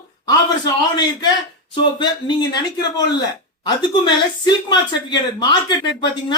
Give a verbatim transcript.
Offers on இருக்கு. So நீங்க நினைக்கிற போல இல்ல, அதுக்கும் மேல silk mark certificate market rate பாத்தீங்கன்னா